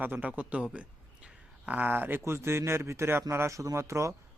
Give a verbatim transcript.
সাধনটা করতে হবে। আর একুশ দিনের ভিতরে আপনারা শুধুমাত্র